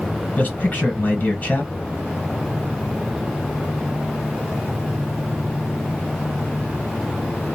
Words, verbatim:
Just picture it, my dear chap.